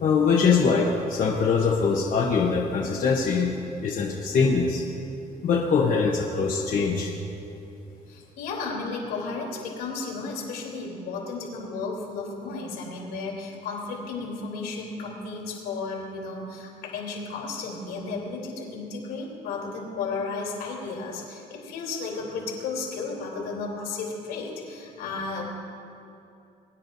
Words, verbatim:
Uh, which is why some philosophers argue that consistency isn't sameness, but coherence across change. Yeah, I mean, like coherence becomes, you know, especially important in a world full of noise. I mean, where conflicting information competes for, you know, attention constantly, and the ability to integrate rather than polarize ideas. It feels like a critical skill rather than a passive trait. Uh,